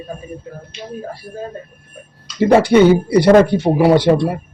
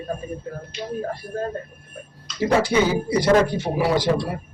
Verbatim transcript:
এখান থেকে ফেরা হচ্ছে আমি আশি হাজার দেখা করতে পারি। কিন্তু আজকে এছাড়া কি প্রোগ্রাম আছে আপনার?